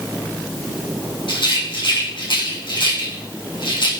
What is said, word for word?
(no speech)